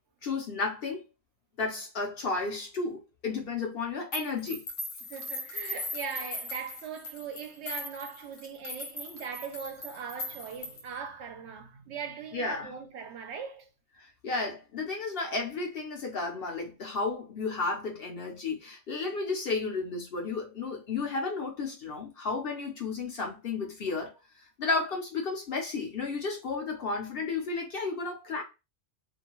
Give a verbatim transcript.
choose nothing, that's a choice too. It depends upon your energy. Yeah, that's so true. If we are not choosing anything, that is also our choice, our karma. We are doing our Yeah. own karma, right? Yeah, the thing is not everything is a karma, like the- how you have that energy. Let me just say you in this word. You know you haven't noticed, you know, how when you're choosing something with fear, that outcomes becomes messy. You know, you just go with the confident, you feel like, yeah, you're gonna crack.